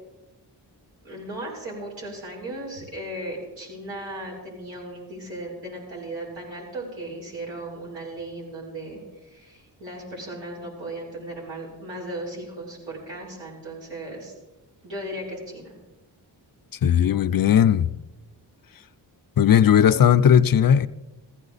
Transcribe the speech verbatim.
no hace muchos años, eh, China tenía un índice de, de natalidad tan alto que hicieron una ley en donde las personas no podían tener mal- más de dos hijos por casa. Entonces, yo diría que es China. Sí, muy bien. Muy bien, yo hubiera estado entre China